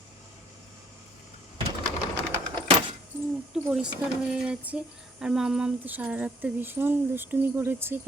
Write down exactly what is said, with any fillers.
একটু পরিষ্কার হয়ে গেছে। আর মাম্মাম তো সারা রাত তো ভীষণ দুষ্টুমি করেছে।